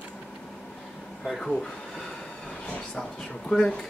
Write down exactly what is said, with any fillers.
Alright, cool. Stop this real quick.